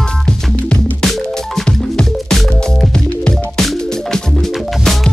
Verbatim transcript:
(no speech)